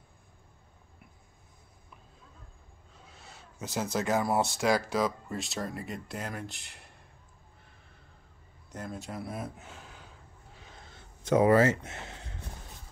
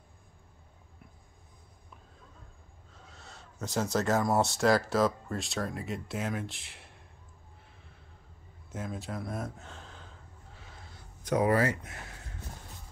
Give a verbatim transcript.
But since I got them all stacked up, we're starting to get damage. Damage on that. It's all right.